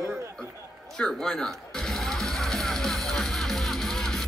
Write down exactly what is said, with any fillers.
Sure, why not?